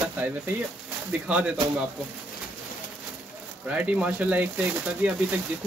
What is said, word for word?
है। वैसे ये दिखा देता हूँ मैं आपको, वैरायटी माशाल्लाह एक से एक उतर दी। अभी तक जितनी